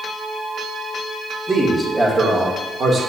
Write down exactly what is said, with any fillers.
These, after all, are